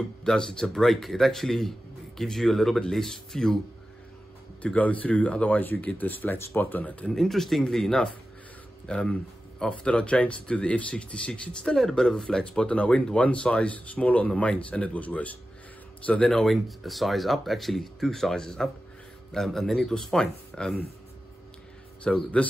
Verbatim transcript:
does it's a brake. It actually gives you a little bit less fuel to go through, otherwise you get this flat spot on it. And interestingly enough, um, after I changed it to the F sixty-six, it still had a bit of a flat spot, and I went one size smaller on the mains and it was worse. So then I went a size up, actually two sizes up, um, and then it was fine. Um, so this